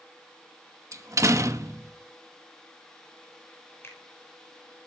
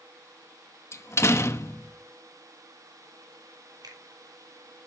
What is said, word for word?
(no speech)